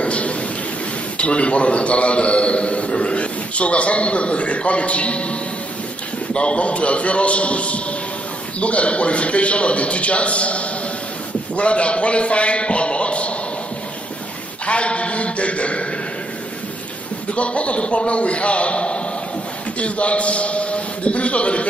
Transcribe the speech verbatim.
So we are starting with the equality. Now come to our various schools. Look at the qualification of the teachers, whether they are qualified or not. How did you get them? Because part of the problem we have is that the Ministry of Education